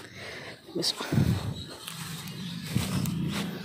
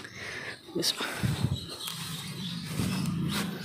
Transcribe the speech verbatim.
Bismillah.